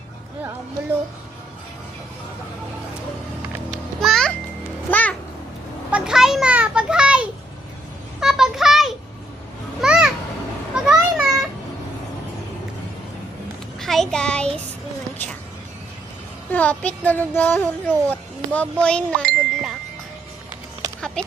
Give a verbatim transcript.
அவ்வளோ மா மா பகாய் மா பகாய் மா பகாய் மா பகாய் மா Hi guys, naman siya. Hapit na nagahulot. Bye-bye na. Good luck. Hapit